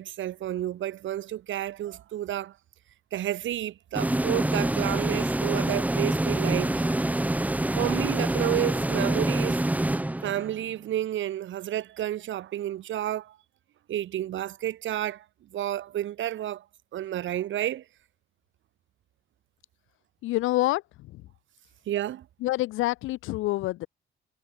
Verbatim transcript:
itself on you. But once you get used to the tehzeeb, the food, the calmness, no other place feel like home. For me, Lucknow is memories, family evening in Hazratganj, shopping in Chowk, eating basket chaat, wa- winter walks on Marine Drive. You know what? Yeah. You are exactly true over there.